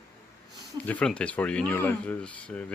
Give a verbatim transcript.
different taste for you in mm. your life. Is, uh,